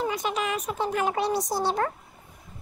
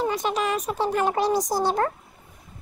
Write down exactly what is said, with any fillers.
মশলাটার সাথে ভালো করে মিশিয়ে নেব।